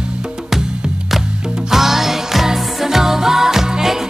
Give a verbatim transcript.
Hi Casanova, ek